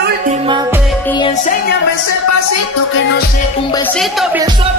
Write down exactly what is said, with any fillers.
Última vez y enséñame ese pasito que no sé, un besito bien suave.